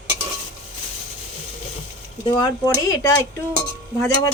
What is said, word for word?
দেওয়ার পরে এটা একটু ভাজা ভাজা